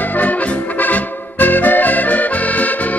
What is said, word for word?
(no speech)